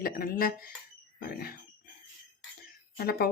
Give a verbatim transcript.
இல்லை நல்ல பாருங்கள், நல்ல பவு